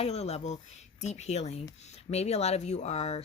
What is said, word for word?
cellular level, deep healing. Maybe a lot of you are